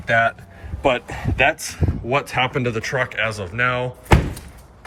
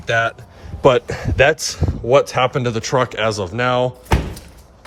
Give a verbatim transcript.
that. But that's what's happened to the truck as of now.